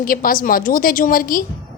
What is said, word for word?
उनके पास मौजूद है झूमर की।